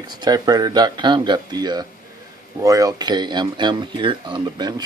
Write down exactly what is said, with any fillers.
Typewriter dot com got the uh, Royal K M M here on the bench.